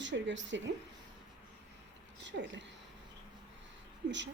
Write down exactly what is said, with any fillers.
Şöyle göstereyim. Şöyle. Yumuşak.